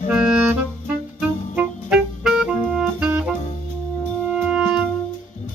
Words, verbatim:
(no speech)